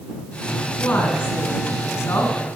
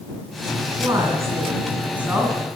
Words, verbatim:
One, two, so.